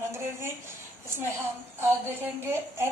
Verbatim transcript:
अंग्रेजी। इसमें हम आज देखेंगे